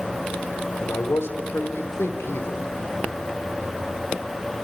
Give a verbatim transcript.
And I wasn't a perfect thinker either.